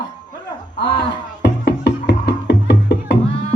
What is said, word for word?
Ah.